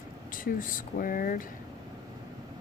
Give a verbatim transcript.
two squared